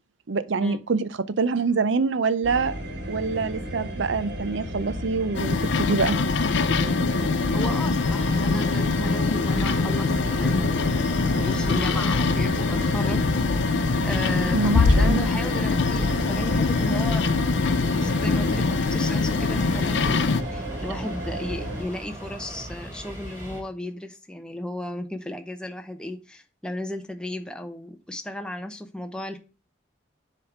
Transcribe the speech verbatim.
ب يعني إمم. كنتِ بتخططي لها من زمان والّا والّا لسه بقى مستنية تخلّصي وتبتدي بقى؟ هو آه الصراحة إن أنا ذات هدفي إن أنا أخلّص أخُش الجامعة على خير وأتخرّج. آآ طبعًا أنا باحاول دلوقتي أستغل حتّة إن هو زي ما قُلت لِك computer science وكده، فممكن الواحد ي يلاقي فرص شغل وهو بيدرس، يعني اللي هو ممكن في الأجازة الواحد إيه، لو نزل تدريب أو اشتغل على نَفْسه في موضوع ال